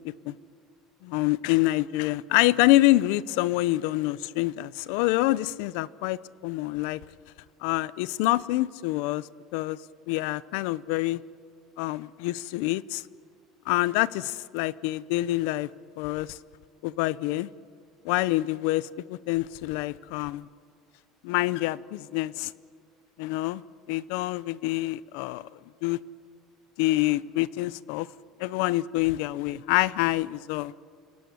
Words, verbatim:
people um, in Nigeria. And you can even greet someone you don't know, strangers. All, all these things are quite common. Like, uh, it's nothing to us because we are kind of very um, used to it. And that is like a daily life for us over here. While in the West, people tend to like um, mind their business. You know, they don't really uh, do the greeting stuff. Everyone is going their way. Hi, hi is all.